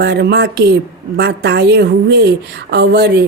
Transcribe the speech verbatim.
परमा के बताए हुए और